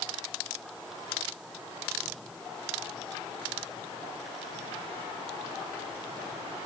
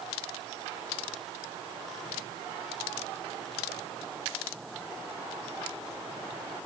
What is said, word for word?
(no speech)